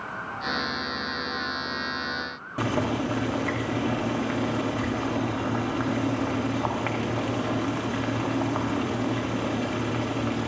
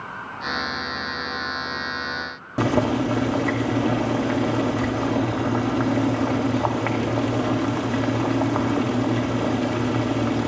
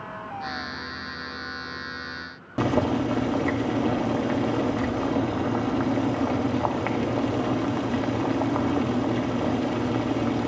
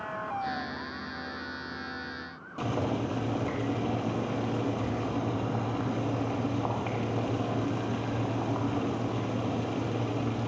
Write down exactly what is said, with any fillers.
(no speech)